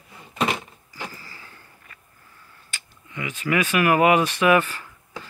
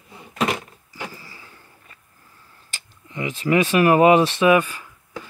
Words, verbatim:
It's missing a lot of stuff.